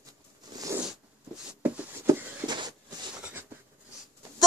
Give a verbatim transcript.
(no speech)